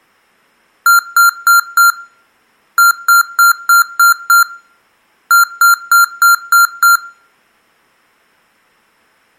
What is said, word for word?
(no speech)